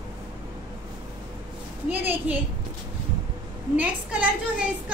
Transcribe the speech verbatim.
ये देखिए next colour जो है इसका